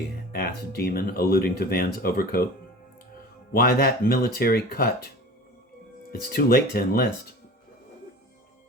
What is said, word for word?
asked Demon, alluding to Van's overcoat. Why that military cut? It's too late to enlist.